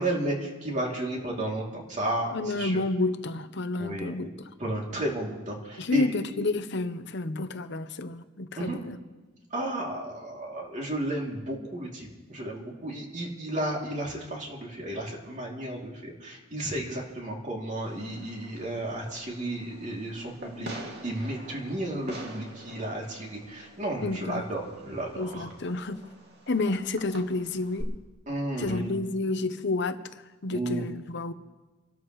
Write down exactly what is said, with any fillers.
Le mec qui va durer pendant longtemps, ça, c'est Pendant un sûr. bon bout de temps, pendant un bon bout de Oui, temps. pendant un très bon bout de temps Je vais et t'aider faire un faire un bon travail sur un très bon mmh Ah! Je l'aime beaucoup le type, je l'aime beaucoup. Il il il a il a cette façon de faire, il a cette manière de faire. Il sait exactement comment i i i heu, attirer, heu, son public et maintenir le public qu'il a attiré. Non, je Exact l'adore, je l'adore. exactement. Eh beh, c'était un plaisir, oui. C'était un Mmh mh. plaisir, j'ai trop hâte de te Mmh. voir